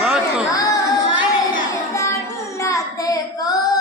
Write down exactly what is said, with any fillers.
देखो